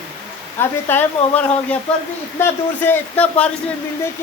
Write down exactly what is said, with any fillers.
अभी time over हो गया, पर भी इतना दूर से इतना बारिश में मिलने के